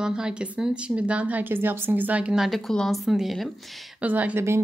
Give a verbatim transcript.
Herkesin şimdiden herkes yapsın, güzel günlerde kullansın diyelim. Özellikle benim